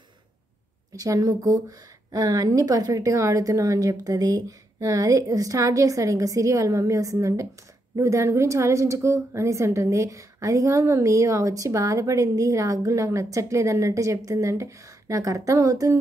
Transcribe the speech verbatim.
షణ్ముఖ్ అన్నీ పర్ఫెక్ట్గా ఆడుతున్నావు అని చెప్తుంది. అదే స్టార్ట్ చేస్తాడు ఇంకా సిరి వాళ్ళ మమ్మీ వస్తుందంటే నువ్వు దాని గురించి ఆలోచించుకు అనేసి అంటుంది. అది కాదు మమ్మీ వచ్చి బాధపడింది రాగులు నాకు నచ్చట్లేదు అన్నట్టు చెప్తుందంటే నాకు అర్థం అవుతుంది